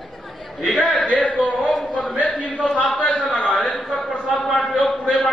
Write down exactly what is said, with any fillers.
ठीक है, देश को मुकदमे तीन सौ सात तो ऐसा लगा रहे, प्रसाद पार्टी हो पूरे